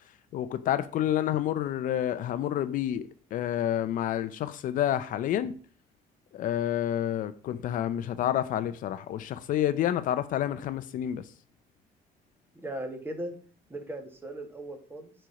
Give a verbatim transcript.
وكنت عارف كل اللي انا همر همر بيه آه، مع الشخص ده حاليا. آه، كنت ه- مش هتعرف عليه بصراحة، والشخصية دي انا اتعرفت عليها من خمس سنين بس. يعني كده نرجع للسؤال الأول خالص.